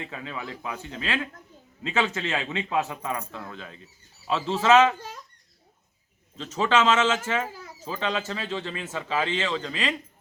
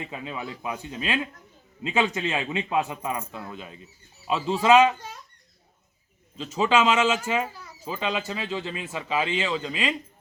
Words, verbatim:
करने वाले के पास ही जमीन निकल चली आएगी, उन्हीं के पास सत्ता अर्थन हो जाएगी। और दूसरा जो छोटा हमारा लक्ष्य है, छोटा लक्ष्य में जो जमीन सरकारी है वो जमीन